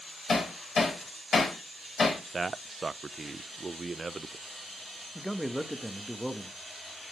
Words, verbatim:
That, Socrates, will be inevitable. Montgomery looked at them in bewilderment.